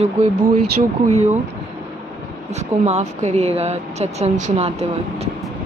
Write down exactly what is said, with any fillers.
जो कोई भूल चूक हुई हो उसको माफ़ करिएगा सत्संग सुनाते वक्त।